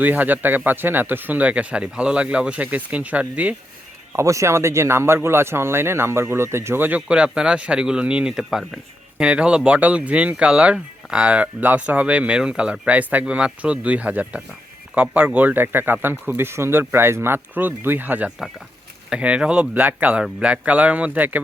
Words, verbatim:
দুই হাজার টাকা পাচ্ছেন এত সুন্দর একটা শাড়ি। ভালো লাগলে অবশ্যই একটা স্ক্রিনশট দিয়ে অবশ্যই আমাদের যে নাম্বারগুলো আছে অনলাইনে নাম্বারগুলোতে যোগাযোগ করে আপনারা শাড়িগুলো নিয়ে নিতে পারবেন। এখানে এটা হলো বটল গ্রিন কালার আর ব্লাউজটা হবে মেরুন কালার। প্রাইস থাকবে মাত্র দুই হাজার টাকা। কপার গোল্ড একটা কাতান, খুবই সুন্দর, প্রাইস মাত্র দুই হাজার টাকা। এখানে এটা হলো ব্ল্যাক কালার। ব্ল্যাক কালারের মধ্যে একেবারে